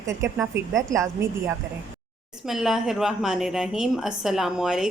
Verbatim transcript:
करके अपना फ़ीडबैक लाजमी दिया करें। बिस्मिल्लाहिर्रहमानिर्रहीम। अस्सलामुअलैकुम।